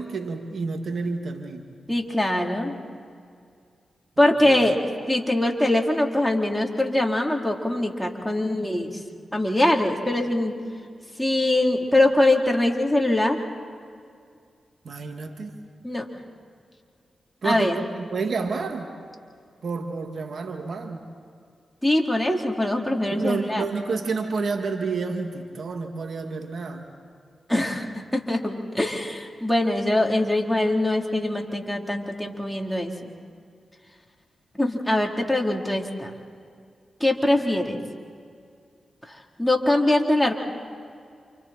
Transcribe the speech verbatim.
que no, y no tener internet. Sí, claro. Porque si tengo el teléfono, pues al menos por llamada me puedo comunicar con mis familiares, pero sin, sin, pero con internet y sin celular, Imagínate. no. A Pero te, ver, te pueden llamar por, por llamada normal. sí, por eso, por eso prefiero el Lo, lo celular. único es que no podrías ver videos en TikTok, no podrías ver nada. Bueno, eso, eso igual no es que yo mantenga tanto tiempo viendo eso. A ver, te pregunto esta. ¿Qué prefieres? ¿No cambiarte la